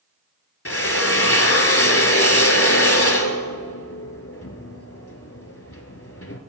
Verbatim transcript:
(no speech)